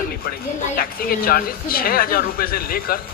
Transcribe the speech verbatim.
करनी पड़ेगी। टैक्सी के चार्जेस छः हज़ार रुपये से लेकर